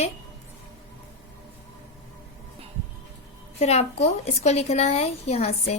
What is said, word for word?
फिर आपको इसको लिखना है यहाँ से,